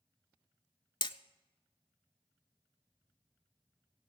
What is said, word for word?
(no speech)